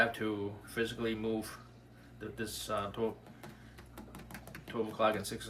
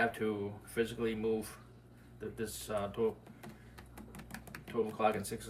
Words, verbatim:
have to physically move the, this uh, twelve o'clock and six